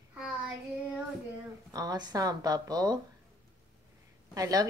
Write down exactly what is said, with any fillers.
I do do. Awesome, Bubble. I love you.